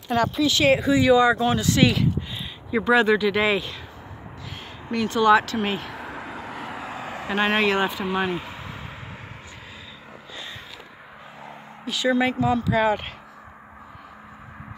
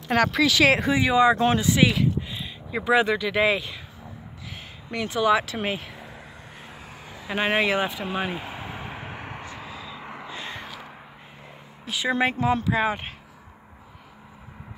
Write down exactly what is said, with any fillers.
And I appreciate who you are going to see your brother today. It means a lot to me. And I know you left him money. You sure make Mom proud.